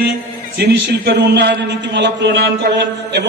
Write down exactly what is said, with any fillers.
চিনি শিল্পের উন্নয়নে নীতিমালা প্রণয়ন করেন এবং